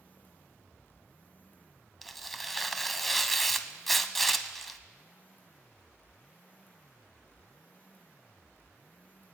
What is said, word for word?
(no speech)